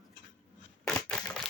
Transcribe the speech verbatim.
(no speech)